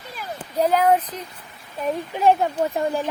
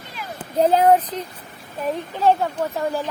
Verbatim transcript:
गेल्या वर्षी इकडे पोचवलेला